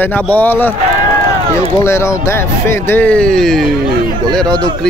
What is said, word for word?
Na bola. E o goleirão defendeu. O goleirão do Cris.